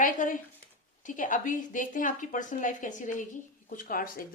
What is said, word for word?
Try करें, ठीक है। अभी देखते हैं आपकी पर्सनल लाइफ कैसी रहेगी। कुछ कार्ड्स